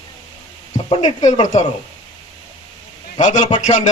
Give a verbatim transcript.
చెప్పండి, ఎట్లా నిలబడతారు? పేదల పక్షాన్ని